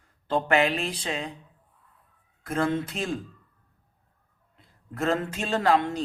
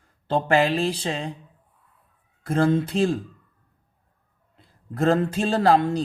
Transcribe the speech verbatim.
તો પહેલી છે ગ્રંથિલ. ગ્રંથિલ નામની